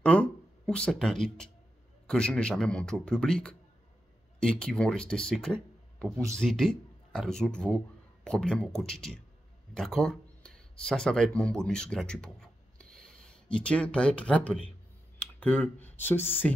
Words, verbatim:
Un, ou c'est un rite que je n'ai jamais montré au public et qui vont rester secrets pour vous aider à résoudre vos problèmes au quotidien. D'accord? Ça, ça va être mon bonus gratuit pour vous. Il tient à être rappelé que ce